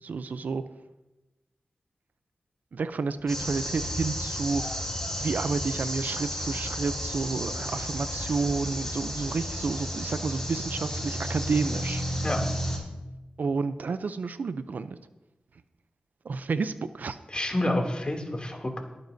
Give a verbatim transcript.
so, so, so weg von der Spiritualität hin zu, wie arbeite ich an mir Schritt für Schritt, so Affirmationen, so, so richtig, so, so, ich sag mal so wissenschaftlich, akademisch. Ja. Und da hat er so eine Schule gegründet. Auf Facebook. Schule auf Facebook, verrückt.